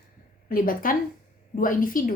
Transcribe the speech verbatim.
melibatkan dua individu